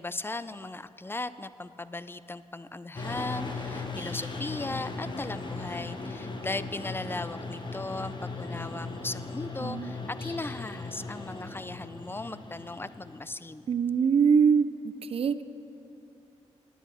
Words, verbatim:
Basa ng mga aklat na pampabalitang pang-anghang, filosofiya at talambuhay dahil pinalalawak nito ang pag-unawa mo sa mundo at hinahahas ang mga kayahan mong magtanong at magmasid. Hmm, okay.